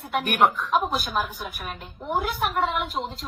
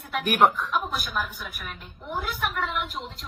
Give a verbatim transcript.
ദീപക്. അപ്പൊ പുരുഷന്മാർക്ക് സുരക്ഷ വേണ്ടേ? ഒരു സംഘടനകളും ചോദിച്ചു